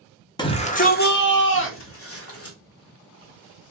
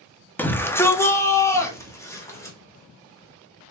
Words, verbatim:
Come on!